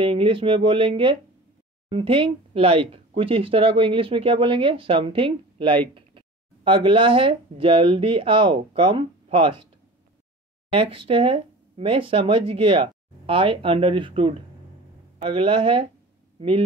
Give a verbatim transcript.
English में बोलेंगे something like, कुछ इस तरह को इंग्लिश में क्या बोलेंगे, समथिंग लाइक। अगला है जल्दी आओ, कम फास्ट। नेक्स्ट है मैं समझ गया, आई अंडरस्टूड। अगला है